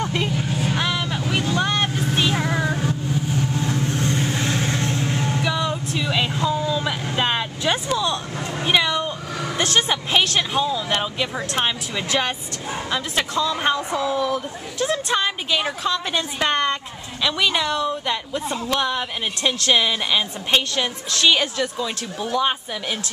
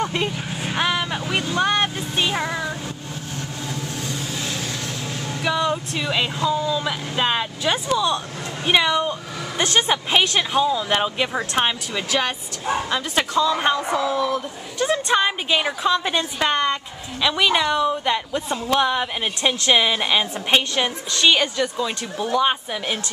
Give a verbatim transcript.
Um, we'd love to see her go to a home that just will, you know, that's just a patient home that'll give her time to adjust, um, just a calm household, just some time to gain her confidence back. And we know that with some love and attention and some patience, she is just going to blossom into